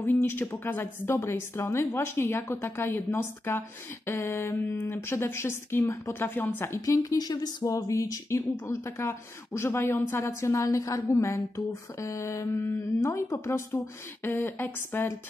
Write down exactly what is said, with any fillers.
powinniście pokazać z dobrej strony, właśnie jako taka jednostka yy, przede wszystkim potrafiąca i pięknie się wysłowić, i u, taka używająca racjonalnych argumentów, yy, no i po prostu yy, ekspert